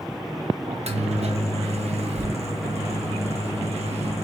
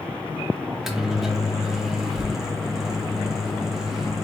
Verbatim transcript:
(no speech)